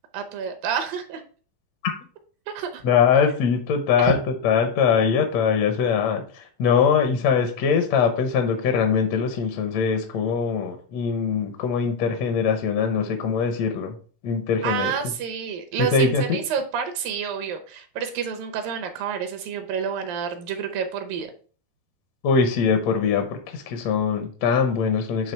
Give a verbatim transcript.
A to je ta. Ah, sí, total, total, todavía, todavía se da. No, y ¿sabes qué? Estaba pensando que realmente Los Simpsons es como, in- como intergeneracional, no sé cómo decirlo. Intergener... Ah, sí. ¿Sí Los se dice Simpson y así? South Park, sí, obvio. Pero es que esos nunca se van a acabar, esos siempre lo van a dar, yo creo que de por vida. Uy, sí, de por vida, porque es que son tan buenos, son